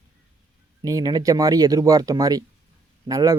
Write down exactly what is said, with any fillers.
நீங்கள் நினச்ச மாதிரி எதிர்பார்த்த மாதிரி நல்ல